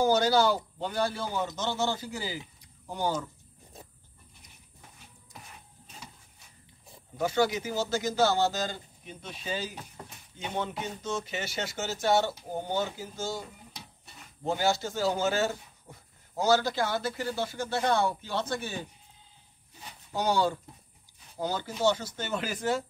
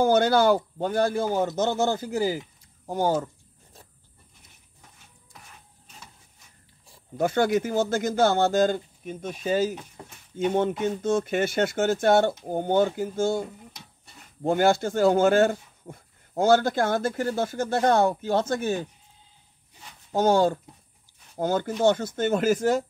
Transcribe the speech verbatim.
অমর এ নাও বমি আগলি অমর ধরো ধরো শিগগিরি অমর। দর্শক ইতিমধ্যে কিন্তু আমাদের কিন্তু সেই ইমন কিন্তু খেয়ে শেষ করেছে আর ওমর কিন্তু বমি আসতেছে ওমরের। ওমর এটা ক্যামেরা দেখে দর্শকের দেখাও কি হচ্ছে কি। অমর অমর কিন্তু অসুস্থই পড়েছে।